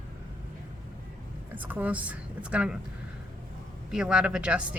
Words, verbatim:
It's close. It's gonna be a lot of adjusting.